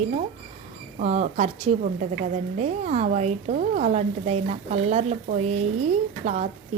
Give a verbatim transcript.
నేను కర్చీఫ్ ఉంటుంది కదండి, ఆ వైట్ అలాంటిదైనా కలర్లు పోయి క్లాత్